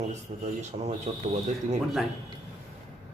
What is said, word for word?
কংগ্রেস নেতা সোনাময় চট্টোপাধ্যায় তিনি